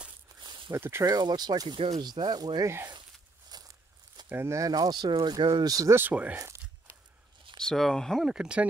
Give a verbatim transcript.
But the trail looks like it goes that way. And then also it goes this way. So I'm going to continue.